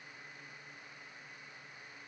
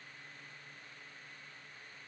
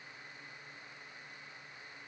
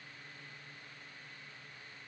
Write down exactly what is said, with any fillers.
(no speech)